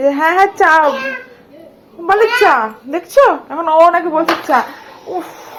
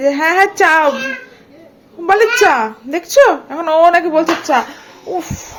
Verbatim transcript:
হ্যাঁ হ্যাঁ চা বলে চা, দেখছো এখন ও নাকি বলছে চা। উফ